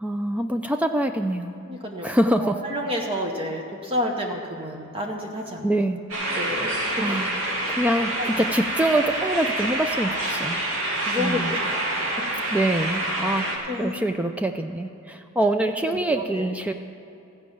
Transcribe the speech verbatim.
아 한번 찾아봐야겠네요. 그니깐요. 그거 활용해서 이제 독서할 때만큼은 다른 짓 하지 않고. 네. 네. 아 그냥 진짜 집중을 쪼끔이라도 좀 해 봤으면 좋겠어요. 그 정도면 아. 됐죠. 네. 아 네. 열심히 노력해야겠네. 어 오늘 취미 얘기 즐